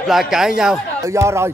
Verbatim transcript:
là cãi nhau tự do rồi.